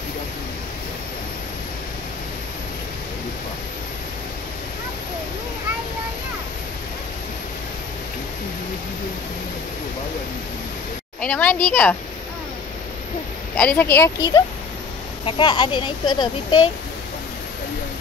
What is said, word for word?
Lupa. Apa ni ayahnya? Itu video-video tu bawa ni. Ai nak mandi ke? Hmm. Ada sakit kaki tu? Kakak adik nak ikut tu, Piping.